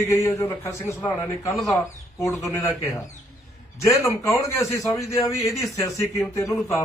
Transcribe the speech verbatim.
गई है जो लखा सिंह सधाना ने कल का कोट दुन्ने का कहा जे लमकाउणगे असीं समझदे आ भी इहदी सियासी कीमत इन्हां नूं